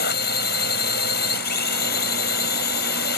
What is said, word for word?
(no speech)